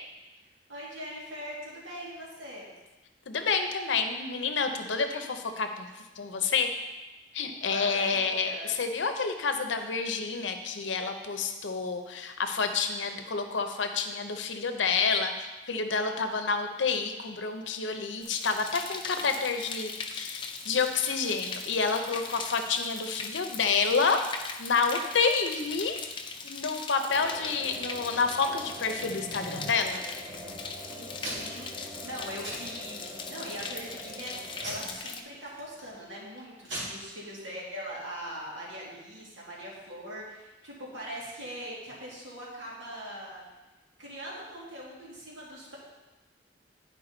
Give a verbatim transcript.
Oi, Jennifer, tudo bem e você? Tudo bem também. Menina, eu tô doida pra fofocar com, com você. É, Manda. você viu aquele caso da Virgínia que ela postou a fotinha, colocou a fotinha do filho dela. O filho dela tava na U T I com bronquiolite, tava até com catéter de, de oxigênio. E ela colocou a fotinha do filho dela na U T I, no papel de, no- na foto de perfil do Instagram dela. Uhum. Não, eu vi. Não, e a Virgínia, ela sempre tá postando, né? Muito dos filhos dela, a Maria Alice, a Maria Flor. Tipo, parece que, que a pessoa acaba criando conteúdo em cima dos